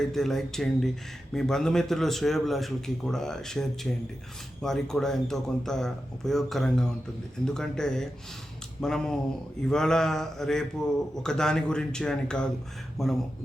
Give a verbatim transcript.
అయితే లైక్ చేయండి, మీ బంధుమిత్రులు శ్రేయోభిలాషులకి కూడా షేర్ చేయండి, వారికి కూడా ఎంతో కొంత ఉపయోగకరంగా ఉంటుంది. ఎందుకంటే మనము ఇవాళ రేపు ఒకదాని గురించి అని కాదు, మనము